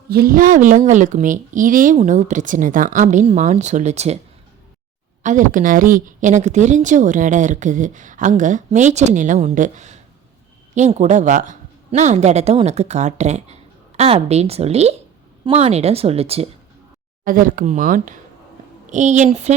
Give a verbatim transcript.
எல்லா விலங்குகளுக்குமே இதே உணவு பிரச்சனை தான் அப்படின்னு மான் சொல்லுச்சு. அதற்கு நரி, எனக்கு தெரிஞ்ச ஒரு இடம் இருக்குது, அங்கே மேய்ச்சல் நிலம் உண்டு, என் கூட வா, நான் அந்த இடத்த உனக்கு காட்டுறேன் அப்படின்னு சொல்லி மானிடம் சொல்லுச்சு. அதற்கு மான், என் ஃப்ரெண்ட்